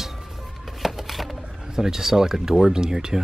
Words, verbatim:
I thought I just saw like a Dorbs in here too.